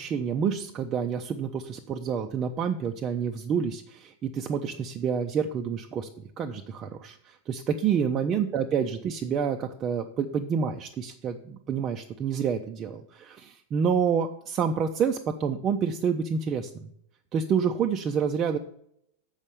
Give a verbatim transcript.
ощущение мышц, когда они, особенно после спортзала, ты на пампе, а у тебя они вздулись, и ты смотришь на себя в зеркало и думаешь: "Господи, как же ты хорош". То есть в такие моменты, опять же, ты себя как-то по поднимаешь, ты себя понимаешь, что ты не зря это делал. Но сам процесс потом, он перестает быть интересным. То есть ты уже ходишь из разряда